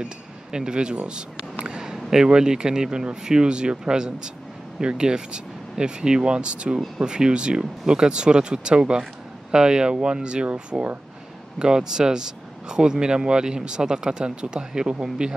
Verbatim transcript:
individuals. A wali can even refuse your present, your gift, if he wants to refuse you. Look at Surah At-Tawbah, Ayah one oh four. God says, خُذْ مِنْ أَمْوَالِهِمْ صَدَقَةً تُطَهِّرُهُمْ بِهَا